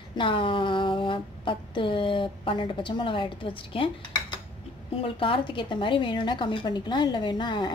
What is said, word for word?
நான் பத்து பன்னெண்டு பச்சை மிளகாய் எடுத்து வச்சுருக்கேன். உங்களுக்கு காரத்துக்கு ஏற்ற மாதிரி வேணும்னா கம்மி பண்ணிக்கலாம், இல்லை வேணால்